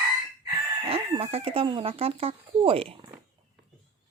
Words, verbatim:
Nah, maka kita menggunakan kakui.